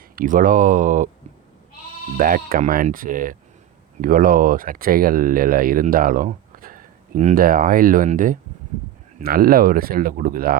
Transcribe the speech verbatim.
இவ்வளோ bad comments, இவ்வளோ சர்ச்சைகள் இருந்தாலும் இந்த ஆயில் வந்து நல்ல ஒரு ரிசல்ட்டை கொடுக்குதா